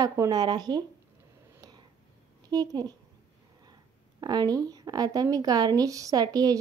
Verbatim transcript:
दाखवणार आहे, ठीक आहे। आणि आता मी गार्निशसाठी हे